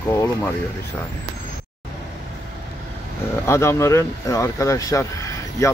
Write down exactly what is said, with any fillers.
Oğlum arıyor bir saniye. Adamların arkadaşlar